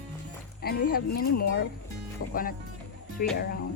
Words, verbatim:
And we have many more coconut tree around.